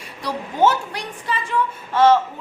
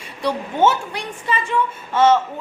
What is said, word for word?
तो both wings का जो